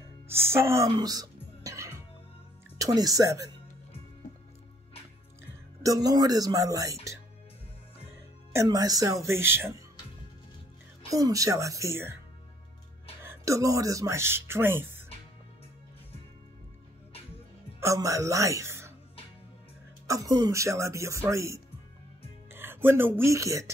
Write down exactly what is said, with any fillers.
Psalms twenty-seven. The Lord is my light and my salvation. Whom shall I fear? The Lord is my strength of my life. Of whom shall I be afraid? When the wicked